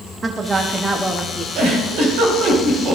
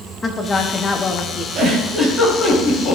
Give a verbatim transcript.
Uncle John could not well refute.